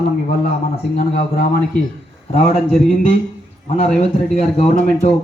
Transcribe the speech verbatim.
ఇవాళ మన సింగనగావ్ గ్రామానికి రావడం జరిగింది. మన రేవంత్ రెడ్డి గారి గవర్నమెంట్